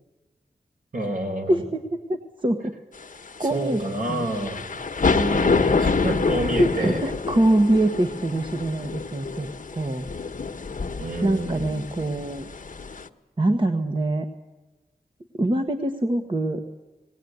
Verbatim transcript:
おー、そう。こう見そうかな。こう見えて。こう見えて人見知りなんですよ、結構。うなんかね、ん。こう、なんだろうね。上辺ですごく